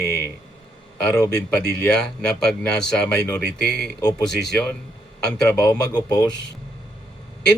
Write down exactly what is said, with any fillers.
Robin Padilla na pag nasa minority, opposition, ang trabaho mag-oppose.